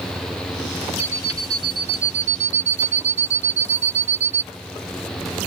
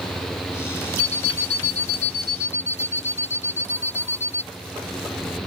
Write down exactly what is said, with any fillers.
(no speech)